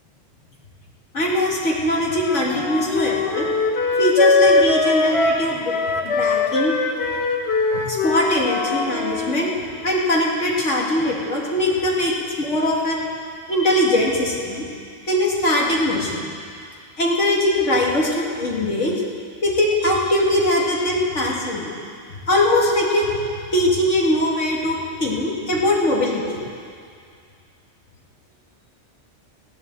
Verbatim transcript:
And as technology continues to evolve, features like regenerative braking, smart energy management, and connected charging networks make the vehicles more of an intelligent system than a static machine, encouraging drivers to engage with it actively rather than passively, almost like a teaching a new way to think about mobility.